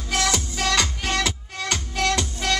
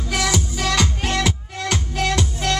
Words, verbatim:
(no speech)